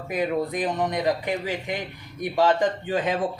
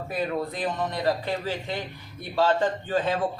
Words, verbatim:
पे रोज़े उन्होंने रखे हुए थे, इबादत जो है वो